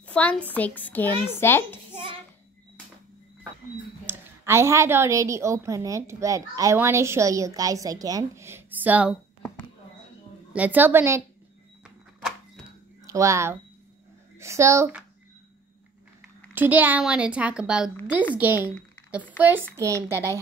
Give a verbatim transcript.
Fun six game set. I had already opened it, but I want to show you guys again. So, let's open it. Wow. So, today I want to talk about this game. The first game that I